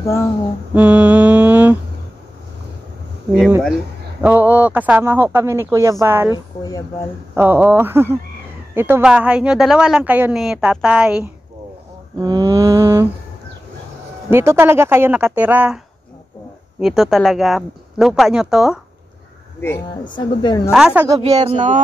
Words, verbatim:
Wow. Mm. Kuya Bal? Oo, kasama ho kami ni Kuya Bal. Si Kuya Bal. Oo. Ito bahay nyo. Dalawa lang kayo ni tatay. Mm. Dito talaga kayo nakatira? Dito talaga. Lupa nyo to? Uh, sa gobyerno. Ah, sa gobyerno.